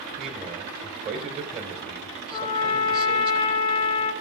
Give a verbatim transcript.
Meanwhile, and quite independently, some time in the scenes